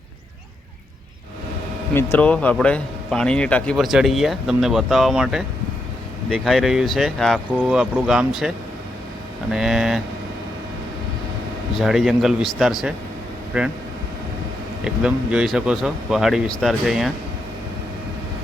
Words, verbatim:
મિત્રો આપણે પાણીની ટાંકી પર ચડી ગયા તમને બતાવવા માટે. દેખાઈ રહ્યું છે આ આખું આપણું ગામ છે અને ઝાડી જંગલ વિસ્તાર છે ફ્રેન્ડ. એકદમ જોઈ શકો છો પહાડી વિસ્તાર છે અહીંયા.